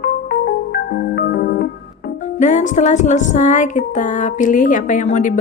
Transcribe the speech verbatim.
Dan setelah selesai, kita pilih apa yang mau dibeli.